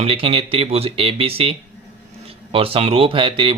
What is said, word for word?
हम लिखेंगे त्रिभुज ए बी सी और समरूप है त्रिभुज